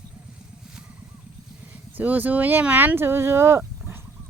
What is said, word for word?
สู้ๆยายหมันสู้ๆ